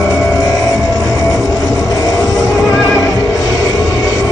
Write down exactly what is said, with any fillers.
(no speech)